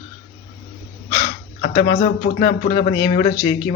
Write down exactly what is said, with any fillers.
आता माझं पूर्ण पूर्णपणे एम एवढंच आहे की